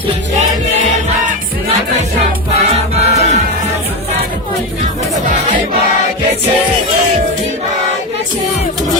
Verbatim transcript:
Geçelim, geçelim.